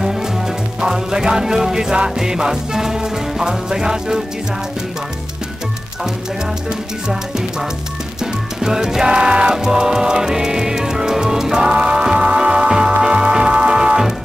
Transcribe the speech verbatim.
Alligator gozaimasu. Alligator gozaimasu. Alligator gozaimasu. The Japanese room.